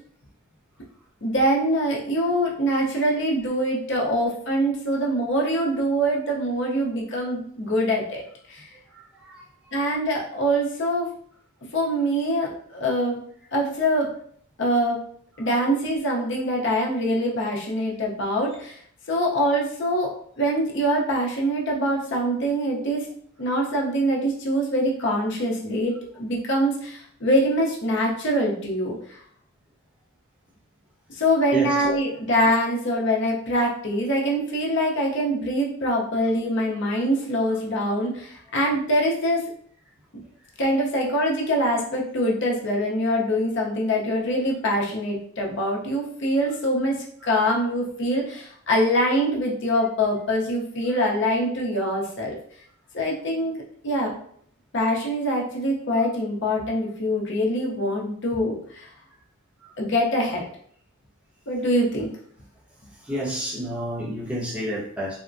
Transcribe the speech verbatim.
then uh, you naturally do it uh, often. So the more you do it, the more you become good at it. And uh, also for me, uh, also, uh, dance is something that I am really passionate about. So also when you are passionate about something, it is not something that is choose very consciously, it becomes very much natural to you. So when Yes. I dance or when I practice, I can feel like I can breathe properly, my mind slows down, and there is this kind of psychological aspect to it as well. When you are doing something that you're really passionate about, you feel so much calm, you feel aligned with your purpose, you feel aligned to yourself. So I think, yeah, passion is actually quite important if you really want to get ahead. What do you think? Yes, you know, you can say that passion